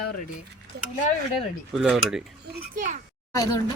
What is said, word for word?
ready pulao ഇവിടെ ready pulao ready ആയതുകൊണ്ട്